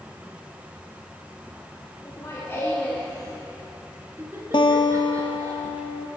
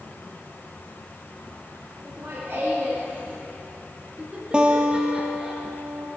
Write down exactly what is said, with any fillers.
(no speech)